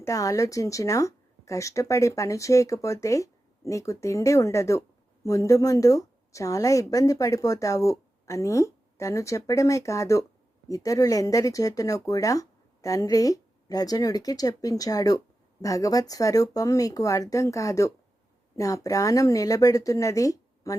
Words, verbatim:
ఎంత ఆలోచించినా కష్టపడి పని చేయకపోతే నీకు తిండి ఉండదు, ముందు ముందు చాలా ఇబ్బంది పడిపోతావు అని తను చెప్పడమే కాదు, ఇతరులెందరి చేతనో కూడా తండ్రి రజనుడికి చెప్పించాడు. భగవత్ స్వరూపం మీకు అర్థం కాదు. నా ప్రాణం నిలబెడుతున్నది మన